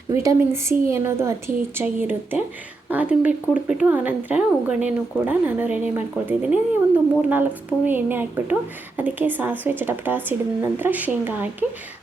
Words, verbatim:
Vitamin C ಅನ್ನೋದು ಅತಿ ಹೆಚ್ಚಾಗಿರುತ್ತೆ. ಅದನ್ನು ಬಿಟ್ಟು ಕುಡಿದ್ಬಿಟ್ಟು ಆನಂತರ ಒಗ್ಗರಣೆನೂ ಕೂಡ ನಾನು ರೆಡಿ ಮಾಡ್ಕೊಳ್ತಿದ್ದೀನಿ. ಒಂದು ಮೂರು ನಾಲ್ಕು ಸ್ಪೂನು ಎಣ್ಣೆ ಹಾಕ್ಬಿಟ್ಟು ಅದಕ್ಕೆ ಸಾಸಿವೆ ಚಟಪಟ ಸಿಡಿದ ನಂತರ ಶೇಂಗಾ ಹಾಕಿ